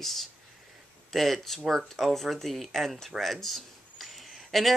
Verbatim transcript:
that's worked over the end threads. And